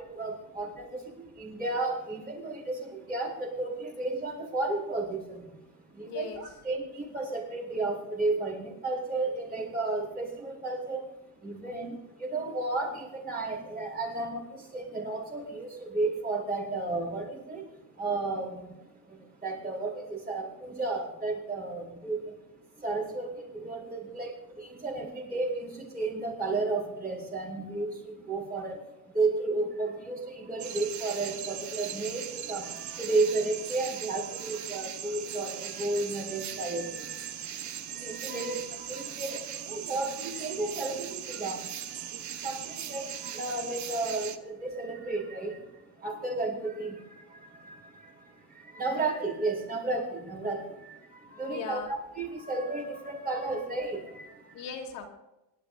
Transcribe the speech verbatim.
uh, organization in India, even though it is in India, but totally based on the foreign projects only. Even uh, Yes. they keep a separate day of the day for Indian culture, eh, like uh, festival culture. Even you know what? Even I, uh, as I'm a Christian, then also we used to wait for that. Uh, what is it? Um, that uh, what is this? Uh, puja. That uh, you- Saraswati Puja. Like each and every day, we used to change the color of dress, and we used to go for it. The, to, uh, we used to eagerly wait for a particular news to come. Today is the next day, and we have to uh, go for go in a red style. If there is something there, what we say is Saraswati Puja. It's something like uh, like uh, they celebrate right after Ganpati. Navratri, yes, Navratri, Navratri. During Yeah. Navratri, we celebrate different colors, right? Yes.